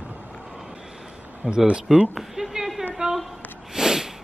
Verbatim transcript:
Was that a spook?